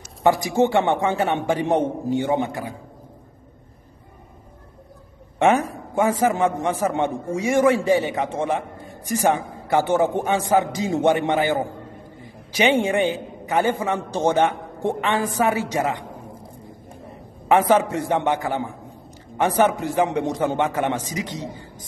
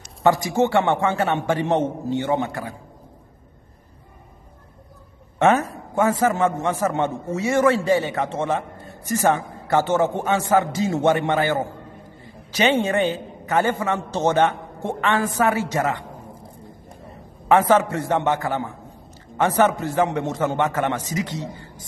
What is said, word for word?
parti ko kama ko an kana barimaw ni yoro makaran ah ko ansar madu ansar madu o yero indele ka tola sisa ka tora ko ansar din wari marayro chenyere kale fanam toda ko ansari jara ansar president ba kalama ansar president be murtano ba kalama sidiki